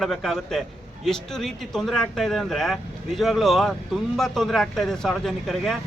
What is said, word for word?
ಮಾಡಬೇಕಾಗುತ್ತೆ. ಎಷ್ಟು ರೀತಿ ತೊಂದರೆ ಆಗ್ತಾ ಇದೆ ಅಂದರೆ ನಿಜವಾಗ್ಲೂ ತುಂಬ ತೊಂದರೆ ಆಗ್ತಾ ಇದೆ ಸಾರ್ವಜನಿಕರಿಗೆ.